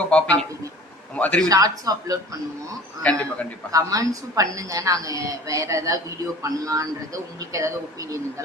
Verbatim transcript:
பாப்பீங்க. Shorts upload பண்ணுவோம். கண்டிப்பா கண்டிப்பா கமெண்ட்ஸும் பண்ணுங்க. நாங்க வேற ஏதாவது வீடியோ பண்ணலாம்ன்றது உங்களுக்கு ஏதாவது ஒப்பீனியன்